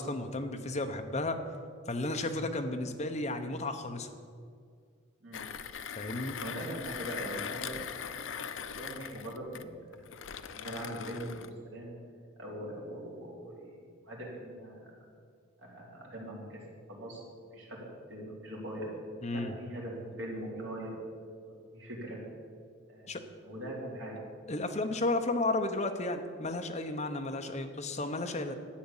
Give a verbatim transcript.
أصلا مهتم بالفيزياء وبحبها، فاللي أنا شايفه ده كان بالنسبة لي يعني متعة خالصة. امم فاهمني؟ ما ده نفس كده يعني مثلا الموضوع مش مجرد ان انا اعمل فيديو والسلام او او- وهدفي ان انا اجمع مكاسب وخلاص، مفيش هدف قدامي، مفيش غايه. لا، امم في هدف وفيلم وفي غايه وفي فكره. ش... آه، وده اجمل حاجه. الأفلام شبه الأفلام العربي دلوقتي يعني ملهاش أي معنى، ملهاش أي قصة، ملهاش أي